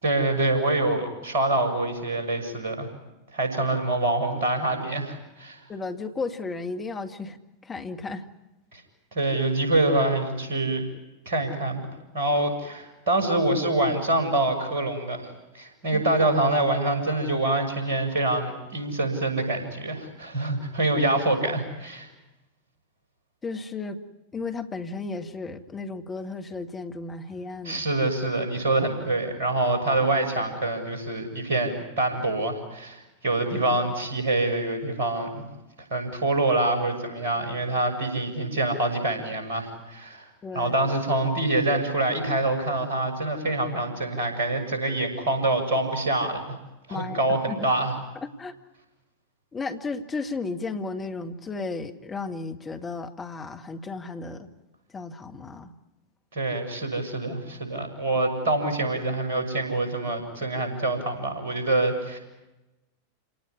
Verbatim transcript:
对对对，我也有刷到过一些类似的，还成了什么网红打卡点。是的，就过去人一定要去看一看。对，有机会的话还是去看一看吧。然后当时我是晚上到科隆的，那个大教堂在晚上真的就完完全全非常阴森森的感觉，很有压迫感。就是因为它本身也是那种哥特式的建筑，蛮黑暗的。是的，是的，你说的很对。然后它的外墙可能就是一片斑驳，有的地方漆黑的，有的地方可能脱落啦或者怎么样，因为它毕竟已经建了好几百年嘛。然后对，当时从地铁站出来，一抬头看到它，真的非常非常震撼，感觉整个眼眶都要装不下了，很妈呀，高很大。那这这是你见过那种最让你觉得啊很震撼的教堂吗？对，是的，是的，是的，我到目前为止还没有见过这么震撼的教堂吧？我觉得